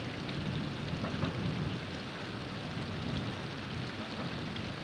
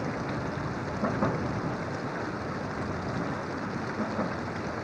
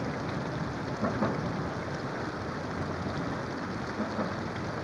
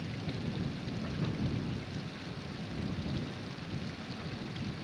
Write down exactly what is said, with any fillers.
(no speech)